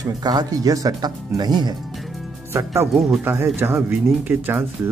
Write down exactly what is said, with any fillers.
में कहा कि यह सट्टा नहीं है। सट्टा वो होता है जहां विनिंग के चांस